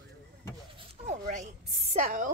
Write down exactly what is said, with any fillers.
All right, so